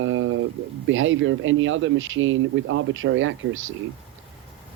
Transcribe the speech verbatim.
behavior of any other machine with arbitrary accuracy.